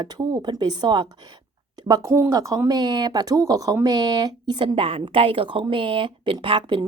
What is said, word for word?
ปลาทูเพิ่นไปซอกบักฮุ่งกับของแม่ปลาทูกับของแม่อีสันดานไก่กับของแม่เป็นผักเป็น